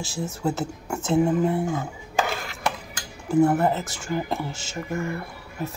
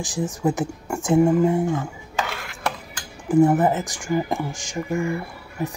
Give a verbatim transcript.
with the cinnamon and vanilla extract and sugar. My